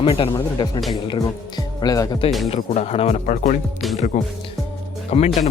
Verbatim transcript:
ಕಮೆಂಟನ್ನು ಮಾಡಿದ್ರೆ ಡೆಫಿನೆಟಾಗಿ ಎಲ್ರಿಗೂ ಒಳ್ಳೆಯದಾಗುತ್ತೆ. ಎಲ್ಲರೂ ಕೂಡ ಹಣವನ್ನು ಪಡ್ಕೊಳ್ಳಿ. ಎಲ್ರಿಗೂ ಕಮೆಂಟನ್ನು